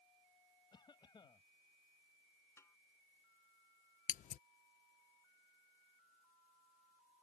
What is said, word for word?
(no speech)